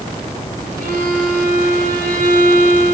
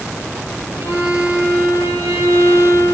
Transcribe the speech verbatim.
(no speech)